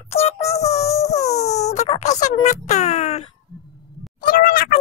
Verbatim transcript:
Cute ni Hehe. Dako kay siyang mata. Pero wala ko